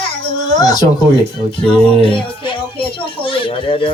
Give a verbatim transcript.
ช่วงโควิดโอเคโอเคโอเคโอเคช่วงโควิดเดี๋ยวเดี๋ยว